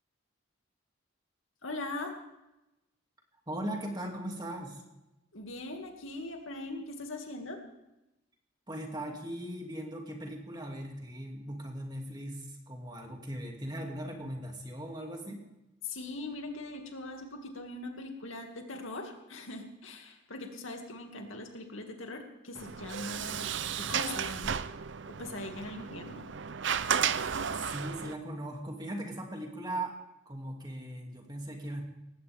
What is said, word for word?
Hola, Hola, ¿qué tal? ¿Cómo estás? bien, aquí, Efraín, ¿qué estás haciendo? Pues estaba aquí viendo qué película ver, estoy buscando en Netflix como algo que ver. ¿Tienes alguna recomendación o algo así? Sí, mira que de hecho hace poquito vi una película de terror, porque tú sabes que me encantan las películas de terror, que se llama Ghostland o Pesadilla en el infierno. Sí, sí la conozco. Fíjate que esa película como que yo pensé que iba,